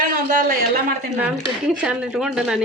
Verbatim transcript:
ಎಲ್ಲ ಮಾಡ್ತೀನಿ ನಾನು ಕುಕಿಂಗ್ ಚಾನಲ್ ಇಟ್ಕೊಂಡು ನಾನು